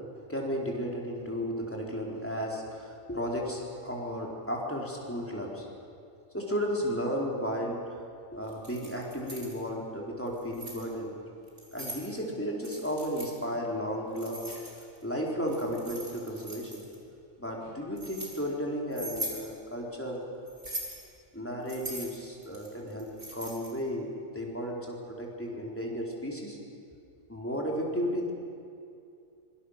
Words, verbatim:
can be integrated into the curriculum as projects or after school clubs. So students learn while uh, being actively involved without feeling burdened. And these experiences often inspire long, long, lifelong commitment to conservation. But do you think storytelling and uh, culture narratives uh, can help convey the importance of protecting endangered species more effectively?